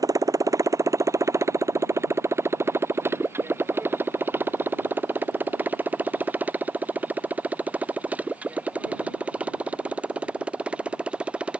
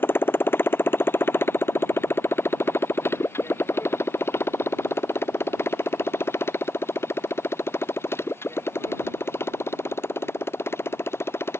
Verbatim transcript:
(no speech)